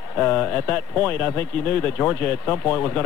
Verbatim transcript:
uh, at that point, I think you knew that Georgia at some point was going to